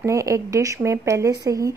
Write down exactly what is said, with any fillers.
ने एक डिश में पहले से ही